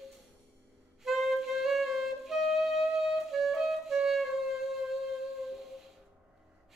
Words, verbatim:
(no speech)